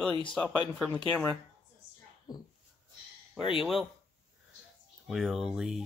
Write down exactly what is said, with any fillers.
Billy, stop hiding from the camera. Where are you, Will? Willie.